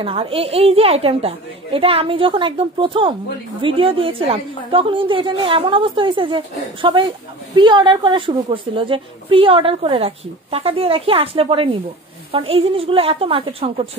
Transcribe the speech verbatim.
আর এই যে আইটেমটা, এটা আমি যখন একদম প্রথম ভিডিও দিয়েছিলাম তখন কিন্তু এটা নিয়ে এমন অবস্থা হয়েছে যে সবাই প্রি অর্ডার করা শুরু করছিল, যে প্রি অর্ডার করে রাখি, টাকা দিয়ে রাখি, আসলে পরে নিব, কারণ এই জিনিসগুলো এত মার্কেট সংকট ছিল।